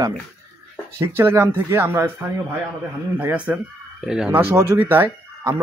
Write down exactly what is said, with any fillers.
গ্রামে শিকচাল গ্রাম থেকে আমরা স্থানীয় ভাই আমাদের হামিম ভাই আছেন, ওনার সহযোগিতায় আমরা